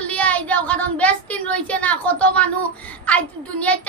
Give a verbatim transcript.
লিয়া আই যাও কারণ বেশ দিন রইছে না কত মানুষ আজ দুনিয়াতে